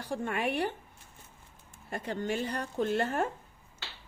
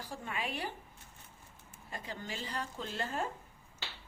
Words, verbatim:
هاخد معايا هكملها كلها